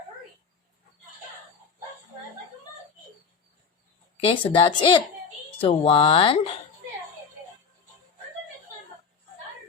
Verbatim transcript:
Okay, so that's it. So one,